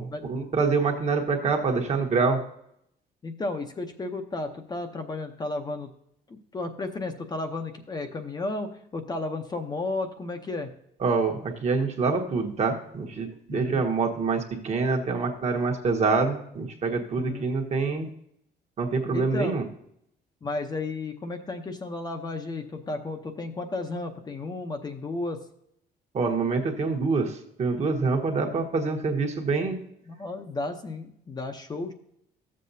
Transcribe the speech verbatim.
vamos trazer o maquinário para cá para deixar no grau. Então, isso que eu ia te perguntar, tu tá trabalhando, tá lavando, tu- tua preferência, tu tá lavando aqui, é, caminhão ou tá lavando só moto, como é que é? Ó, aqui a gente lava tudo, tá? A gente, desde a moto mais pequena até o maquinário mais pesado, a gente pega tudo aqui, não tem, não tem problema Então, nenhum. mas aí, como é que tá em questão da lavagem aí? Tu tá com, tu tem quantas rampas? Tem uma, tem duas? Ó, no momento eu tenho duas, tenho duas rampas, dá para fazer um serviço bem. Ó, dá sim, dá show.